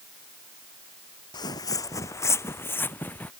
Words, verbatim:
(no speech)